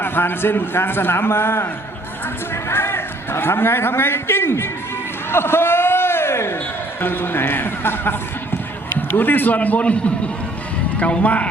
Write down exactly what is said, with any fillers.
ผ่านเส้นกลางสนามมาทำไงทำไงจริงเฮ้ยตรงไหนดูที่ส่วนบนเก่ามาก